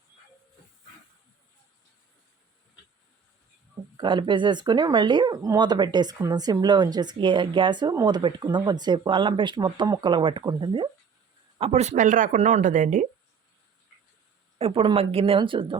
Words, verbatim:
కలిపేసేసుకొని మళ్ళీ మూత పెట్టేసుకుందాం. సిమ్లో ఉంచేసి గ్యాస్ మూత పెట్టుకుందాం కొంచెంసేపు. అల్లం పేస్ట్ మొత్తం ముక్కలకు పట్టుకుంటుంది, అప్పుడు స్మెల్ రాకుండా ఉంటుందండి. ఇప్పుడు మగ్గిందేమో చూద్దాం.